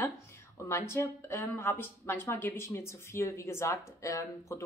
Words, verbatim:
Und manche ähm, habe ich, manchmal gebe ich mir zu viel, wie gesagt, ähm, Produkte.